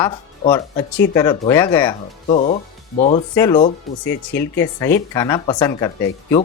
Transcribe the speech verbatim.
साफ और अच्छी तरह धोया गया हो तो बहुत से लोग उसे छिलके सहित खाना पसंद करते हैं। क्यों